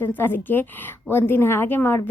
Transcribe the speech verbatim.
Distance. ಅದಕ್ಕೆ ಒಂದಿನ ಹಾಗೆ ಮಾಡಿ